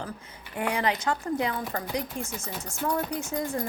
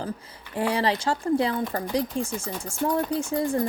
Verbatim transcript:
them. And I chop them down from big pieces into smaller pieces, and